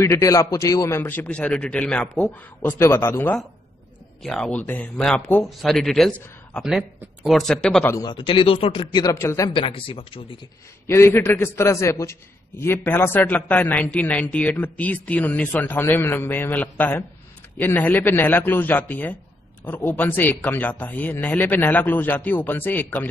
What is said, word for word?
Detail आपको चाहिए वो मेंबरशिप की सारी डिटेल मैं आपको उस पर बता दूंगा, क्या बोलते हैं, मैं आपको सारी डिटेल्स अपने व्हाट्सएप पे बता दूंगा। तो चलिए दोस्तों ट्रिक की तरफ चलते हैं बिना किसी बकचोदी के। ये देखिए ट्रिक इस तरह से है कुछ, ये पहला सेट लगता है नाइनटीन नाइंटी एट में, तीस तीन उन्नीस सौ अंठानवे में, में लगता है। ये नहले पे नहला क्लोज जाती है और ओपन से एक कम जाता है, ये नहले पे नहला क्लोज जाती है, ओपन से एक कम